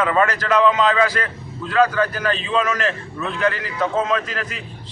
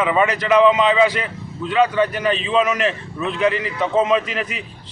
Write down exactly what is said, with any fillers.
રવાડે ચડાવવામાં આવ્યા છે। ગુજરાત રાજ્યના યુવાનોને રોજગારીની તકો મળતી નથી।